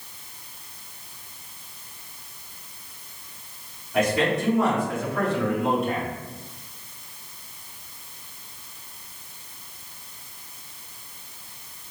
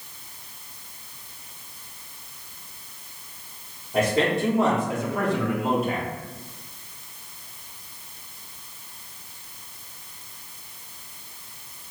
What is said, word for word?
I spent two months as a prisoner in Motown.